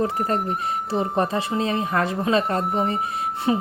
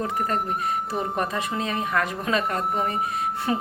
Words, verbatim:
করতে থাকবে, তোর কথা শুনে আমি হাসবো না কাঁদবো আমি